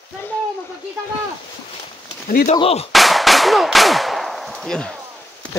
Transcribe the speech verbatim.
Sando, magpakita ka! Nandito ako! Ano? Ayan.